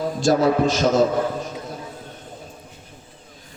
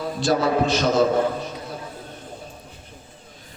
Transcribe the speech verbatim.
Jamalpur Sadar.